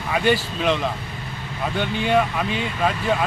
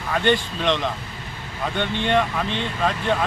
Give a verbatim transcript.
आदेश मिळवला. आदरणीय आम्ही राज्य